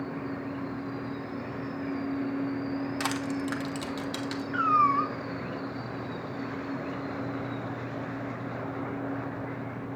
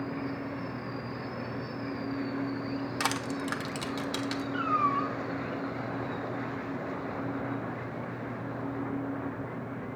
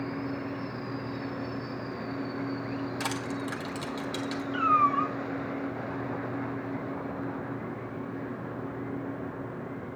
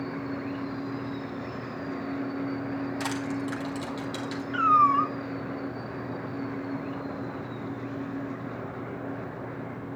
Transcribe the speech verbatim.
(no speech)